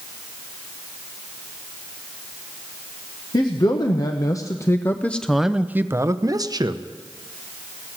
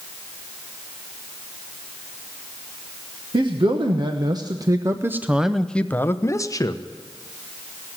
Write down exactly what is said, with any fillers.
He's building that nest to take up his time and keep out of mischief.